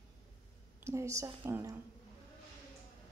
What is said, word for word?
What are you sucking now?